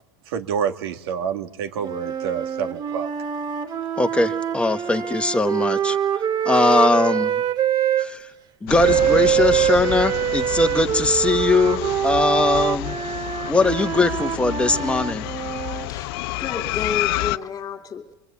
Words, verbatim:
for Dorothy, so I'm gonna take over at uh, seven o'clock. Okay. Oh, thank you so much. Um, God is gracious, Shana. It's so good to see you. Um, what are you grateful for this morning? Good day, good now to